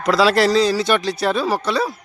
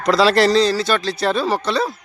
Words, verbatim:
ఇప్పుడు దానికి ఎన్ని ఎన్ని చోట్ల ఇచ్చారు మొక్కలు?